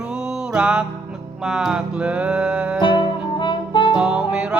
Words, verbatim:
รู้รักมากๆเลยบอกไม่รัก